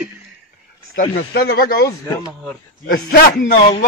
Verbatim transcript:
استنى استنى بقى اصبر يا نهار كتير استنى والله